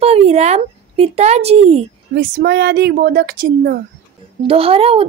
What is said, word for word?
अल्पविराम पिताजी विस्मयादी बोधक चिन्ह दोहरा